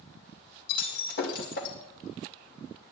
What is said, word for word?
(no speech)